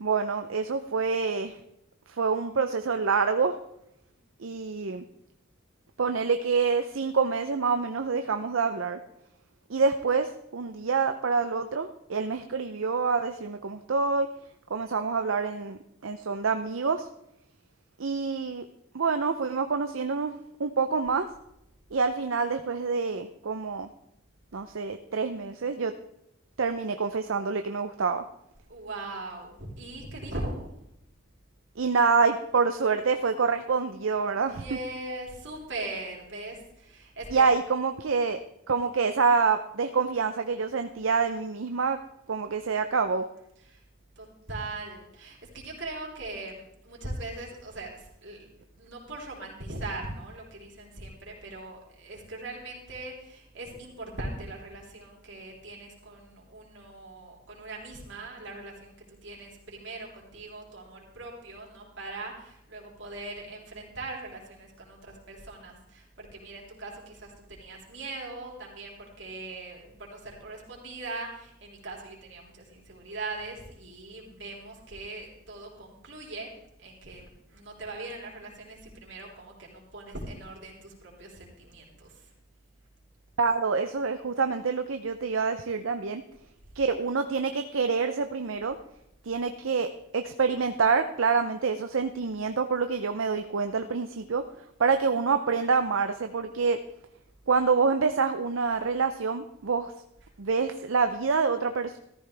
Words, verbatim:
Bueno, eso fue, fue un proceso largo y ponele que cinco meses más o menos dejamos de hablar. Y después, un día para el otro, él me escribió a decirme cómo estoy, comenzamos a hablar en, en son de amigos y bueno, fuimos conociéndonos un poco más y al final, después de como, no sé, tres meses, yo terminé confesándole que me gustaba. ¡Wow! ¿Y qué dijo? Y nada, y por suerte fue correspondido, ¿verdad? Yeah, súper, ¿ves? Es que... Y ahí como que, como que esa desconfianza que yo sentía de mí misma, como que se acabó. Total. Es que yo creo que muchas veces, o sea, no por romantizar, ¿no?, lo que dicen siempre, pero es que realmente es importante la relación que tienes con uno, con una misma, la relación que tú tienes primero contigo, tu amor propio, ¿no?, para luego poder enfrentar relaciones con otras personas. Porque mira, en tu caso quizás tú tenías miedo también porque por no ser correspondida, en mi caso yo tenía muchas inseguridades y vemos que todo concluye en que no te va bien en las relaciones si primero como que no pones en orden tus propios sentimientos. Claro, eso es justamente lo que yo te iba a decir también, que uno tiene que quererse primero, tiene que experimentar claramente esos sentimientos, por lo que yo me doy cuenta al principio, para que uno aprenda a amarse, porque cuando vos empezás una relación, vos ves la vida de otra persona,